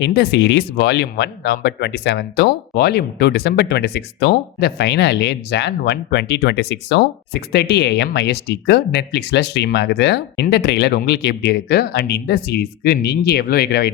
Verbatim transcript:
இந்த series volume one November twenty செவன்த்தும் volume two December twenty சிக்ஸ்த்தும் இந்த ஃபைனலே John one twenty twenty சிக்ஸும் six thirty AM ஐஎஸ்டிக்கு நெட்ஃபிளிக்ஸ்ல stream ஆகுது. இந்த trailer உங்களுக்கு எப்படி இருக்கு அண்ட் இந்த சீரீஸ்க்கு நீங்க எவ்வளவு எக்ரா